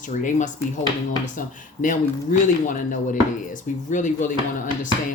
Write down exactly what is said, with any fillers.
They must be holding on to something. Now we really want to know what it is. We really, really want to understand